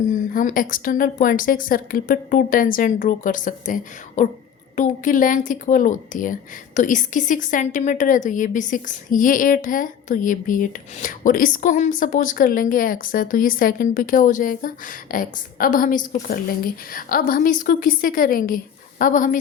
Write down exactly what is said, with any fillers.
हम external point से एक सर्किल पे टू टेंजेंट ड्रॉ कर सकते हैं और टू की लेंथ इक्वल होती है। तो इसकी सिक्स सेंटीमीटर है तो ये भी सिक्स, ये एट है तो ये भी एट, और इसको हम सपोज कर लेंगे एक्स है तो ये सेकंड पे क्या हो जाएगा एक्स। अब हम इसको कर लेंगे। अब हम इसको किससे करेंगे, अब हम